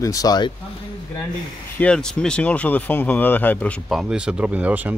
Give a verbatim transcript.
inside. Something is grinding. Here it's missing also the foam from the other high pressure pump. There is a drop in the ocean.